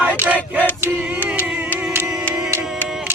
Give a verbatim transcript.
দেখেছি